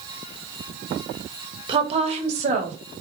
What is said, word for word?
Papa himself